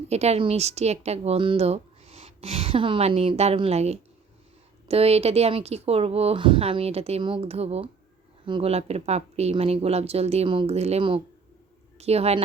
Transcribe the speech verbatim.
এটার মিষ্টি একটা গন্ধ মানে দারুণ লাগে। তো এটা দিয়ে আমি কি করব, আমি এটাতে মুখ ধোবো। গোলাপের পাপড়ি মানে গোলাপ জল দিয়ে মুখ ধুলে মুখ কী হয় না